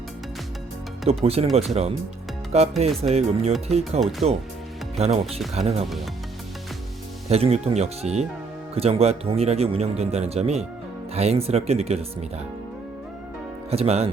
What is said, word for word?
또 보시는 것처럼 카페에서의 음료 테이크아웃도 변함없이 가능하고요. 대중교통 역시 그전과 동일하게 운영된다는 점이 다행스럽게 느껴졌습니다. 하지만